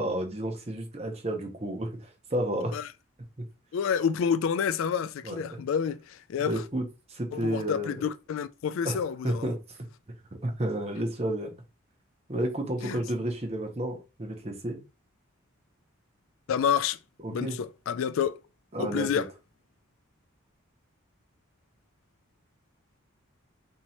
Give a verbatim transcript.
Oh, disons que c'est juste un tiers du coup. Ça va. Bah, ouais, au point où t'en es, ça va, c'est clair. Ouais. Bah oui. Et Bah, après, écoute, on c'était... va pouvoir t'appeler euh, docteur, même professeur au bout d'un moment. J'espère bien. Bah, écoute, en tout cas, je devrais filer maintenant. Je vais te laisser. Ça marche. Ok? Bonne soirée. À bientôt. Au Allez, à plaisir. toute.